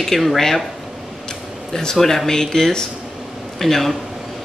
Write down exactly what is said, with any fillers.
chicken wrap. That's what I made this. You know,